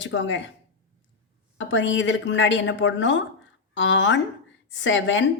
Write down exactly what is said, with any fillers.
வச்சுக்கோங்க. அப்போ நீங்கள் இதற்கு முன்னாடி என்ன போடணும்? On seven